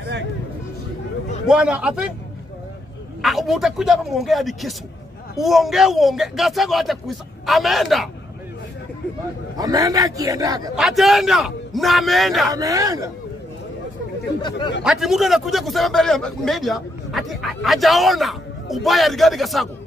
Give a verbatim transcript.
Bwana, I think utakuja hapa muongea hadi kesho. Uongee uongee. Gachagua hata kuisa. Ameenda. Ameenda kiendaga. Ataenda. Na ameenda. Ameenda. Ati mtu anakuja kusema mbele ya media ati hajaona ubaya rigadi Gachagua.